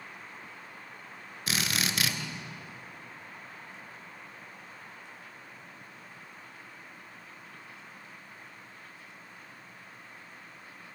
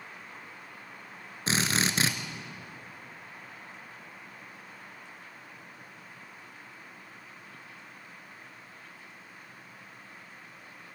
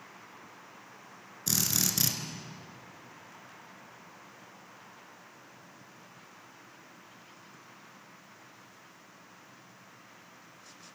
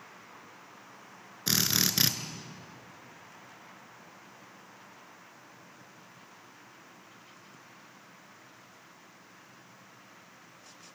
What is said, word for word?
(no speech)